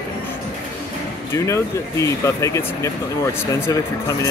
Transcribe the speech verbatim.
Do note that the buffet gets significantly more expensive if you're coming in